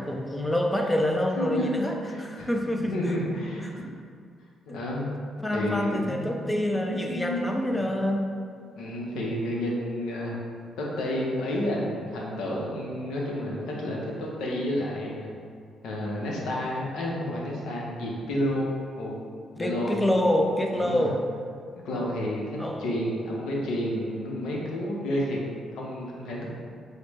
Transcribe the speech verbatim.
Cũng cũng lâu quá trời là lâu rồi gì nữa. Đó. Phan Phan thì thầy Totti là nó dữ dằn lắm đấy rồi. Ừ, thì tự nhiên uh, Totti ý là thần tượng, nói chung là thích là thích Totti với lại uh, Nesta, ấy không phải Nesta gì, Pirlo. Ủa, Pirlo Pirlo Pirlo Pirlo thì thích oh. Truyền ông cái truyền mấy cú ghê thiệt, không không thể thích.